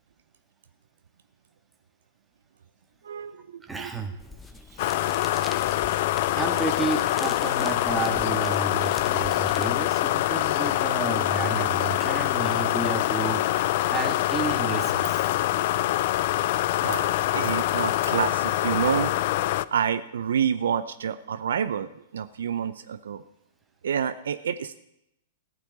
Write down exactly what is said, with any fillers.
I'm pretty open but uh, you know, curious. It could be a grand adventure and maybe a few alien risks. A classic, you know. I rewatched Arrival a few months ago. Yeah, it, it is